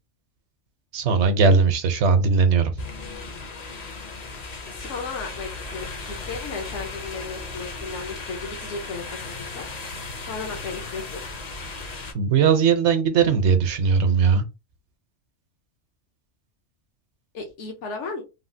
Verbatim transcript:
Sonra geldim işte şu an dinleniyorum. Sınavdan atmayı düşünüyoruz Türkiye'ye. Yani şu an dinleniyoruz. Bu dinlenme süreci bitecek sene sonunda. Sınavdan atmayı düşünüyoruz. Bu yaz yeniden giderim diye düşünüyorum ya. E, iyi para var mı?